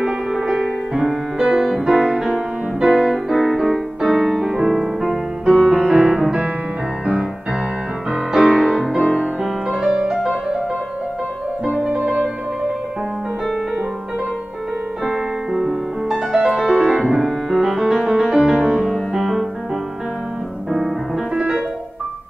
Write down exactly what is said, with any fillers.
(no speech)